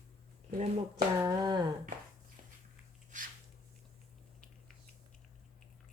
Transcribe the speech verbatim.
계란 먹자.